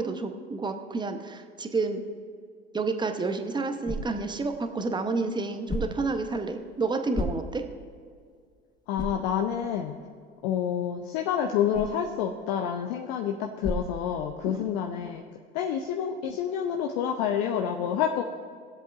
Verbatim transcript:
더 좋은 것 같고 그냥 지금 여기까지 열심히 살았으니까 그냥 십억 받고서 남은 인생 좀 더 편하게 살래. 너 같은 경우는 어때? 아, 나는, 어, 시간을 돈으로 살 수 없다라는 생각이 딱 들어서 그 응. 순간에 그때 이 십억, 이십 년으로 돌아갈래요? 라고 할 것